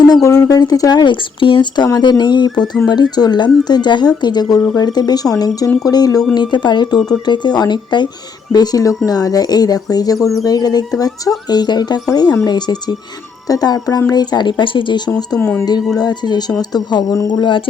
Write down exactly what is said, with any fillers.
কোনো গরুর গাড়িতে চড়ার এক্সপিরিয়েন্স তো আমাদের নেই, এই প্রথমবারই চললাম। তো যাই হোক, এই যে গরুর গাড়িতে বেশ অনেকজন করেই লোক নিতে পারে, টোটো থেকে অনেকটাই বেশি লোক নেওয়া যায়। এই দেখো, এই যে গরুর গাড়িটা দেখতে পাচ্ছ, এই গাড়িটা করেই আমরা এসেছি। তো তারপর আমরা এই চারিপাশে যে সমস্ত মন্দিরগুলো আছে, যে সমস্ত ভবনগুলো আছে